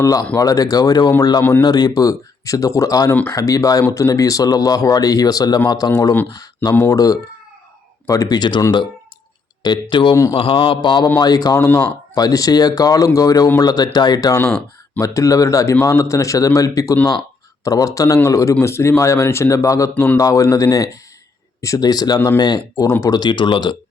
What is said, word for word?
വളരെ ഗൗരവമുള്ള മുന്നറിയിപ്പ് വിശുദ്ധ ഖുർആനും ഹബീബായ മുത്തുനബി സ്വല്ലല്ലാഹു അലൈഹി വസല്ലമ തങ്ങളും നമ്മോട് പഠിപ്പിച്ചിട്ടുണ്ട്. ഏറ്റവും മഹാപാപമായി കാണുന്ന പലിശയേക്കാളും ഗൗരവമുള്ള തെറ്റായിട്ടാണ് മറ്റുള്ളവരുടെ അഭിമാനത്തിന് ക്ഷതമേൽപ്പിക്കുന്ന പ്രവർത്തനങ്ങൾ ഒരു മുസ്ലിമായ മനുഷ്യൻ്റെ ഭാഗത്തുനിന്നുണ്ടാകുന്നതിനെ വിശുദ്ധ ഇസ്ലാം നമ്മെ ഓർമ്മപ്പെടുത്തിയിട്ടുള്ളത്.